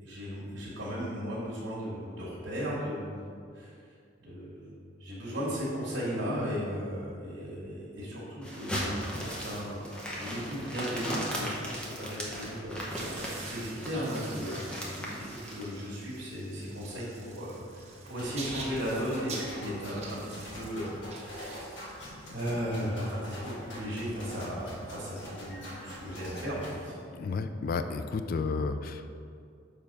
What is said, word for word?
J'ai j'ai quand même, moi, besoin de de repères, de de j'ai besoin de ces conseils-là et heu et et surtout que enfin, une écoute bienveillante, ça va être toujours, heu, c'est du terme, hein, il faut que je suive ces ces conseils pour, heu, pour essayer de trouver la bonne et et être un un petit peu, heu, plus léger face à face à tout tout ce que j'ai à faire, en fait. Ouais, bah, écoute, heu